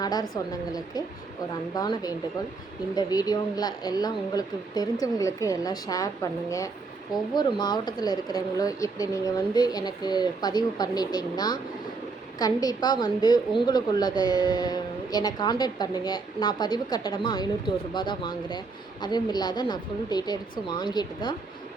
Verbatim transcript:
நாடார் சொந்தங்களுக்கு ஒரு அன்பான வேண்டுகோள், இந்த வீடியோங்களை எல்லாம் உங்களுக்கு தெரிஞ்சவங்களுக்கு எல்லாம் ஷேர் பண்ணுங்கள். ஒவ்வொரு மாவட்டத்தில் இருக்கிறவங்களும் இப்படி நீங்கள் வந்து எனக்கு பதிவு பண்ணிட்டீங்கன்னா கண்டிப்பாக வந்து உங்களுக்குள்ளது என்னை காண்டாக்ட் பண்ணுங்கள். நான் பதிவு கட்டணமாக ஐநூற்றி ஒரு ரூபா தான் வாங்குகிறேன். அதுவும் இல்லாத நான் ஃபுல் டீட்டெயில்ஸும் வாங்கிட்டு தான்